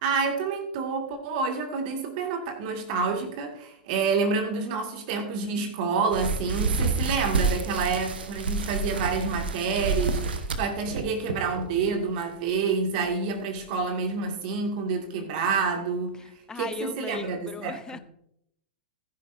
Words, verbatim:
Ah, eu também tô. Pô, hoje eu acordei super nota- nostálgica, é, lembrando dos nossos tempos de escola, assim. Você se lembra daquela época quando a gente fazia várias matérias? Eu até cheguei a quebrar um dedo uma vez, aí ia pra escola mesmo assim, com o dedo quebrado. O que que Ai, você eu se lembra dessa lembro. época?